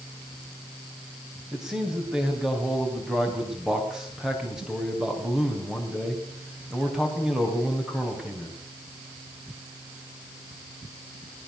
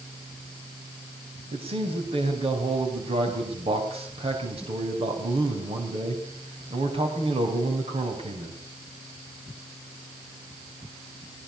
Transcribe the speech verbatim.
It seems that they had got hold of the dry goods box packing story about Balloon one day, and were talking it over when the colonel came in.